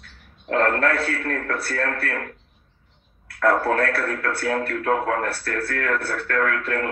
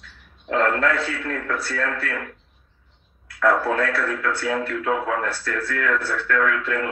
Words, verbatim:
Najhitnejši pacienti, a ponekad i pacijenti u toku anestezije zahtevaju trenutno